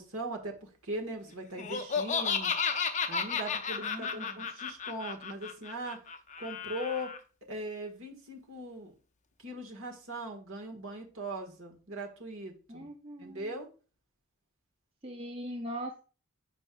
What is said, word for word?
até porque, né, você vai estar investindo, aí não dá para poder ficar dando muitos descontos, mas assim, ah, comprou é, vinte e cinco quilos de ração, ganha um banho tosa, gratuito, Uhum. entendeu? Sim, nossa.